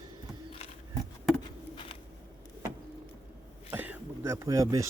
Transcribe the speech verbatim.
Bu depoya beş